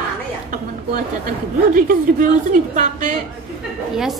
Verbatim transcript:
Temenku aja kan gitu, dikasih dibebasin dipakai. Iya.